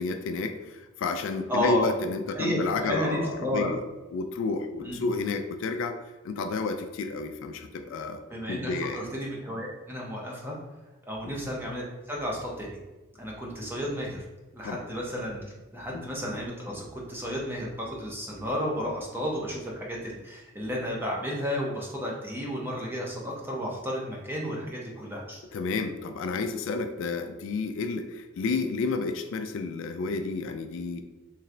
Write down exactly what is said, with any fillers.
هناك، فعشان تلاقي وقت إن أنت تاخد هي العجلة فعلًا أنتِ آه. العربية وتروح إمم. وتسوق هناك وترجع، أنت هتضيّع وقت كتير أوي، فمش هتبقى بما إنك مُجدية يعني. فكّرتني بالهوايات اللي أنا موقّفها أو نِفْسي أرجع منها نِفْسي أرجع أصطاد تاني. أنا كنت صياد ماهر لحد آه. مثلًا لحد مثلًا أيام الدراسة، كنت صياد ماهر باخد السنارة وباروح أصطاد وباشوف الحاجات ال اللي أنا باعملها وباصطاد قد إيه والمَرّة اللي جاية هاصطاد أكتر وهاختار المكان والحاجات دي كُلّها. تمام، طَب أنا عايز أسألك ده دي إيه ال ليه ليه ما بقيتش تمارس الهواية دي؟ يعني دي